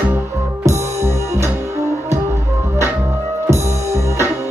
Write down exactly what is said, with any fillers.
(no speech)